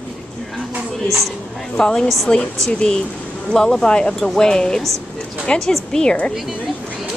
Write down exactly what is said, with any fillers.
He's falling asleep to the lullaby of the waves and his beer.